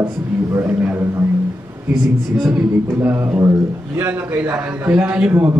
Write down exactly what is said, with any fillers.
Or ay meron ng kissing scene sa pelikula or... Yan ang kailangan nila. Kailangan nyo bumaba.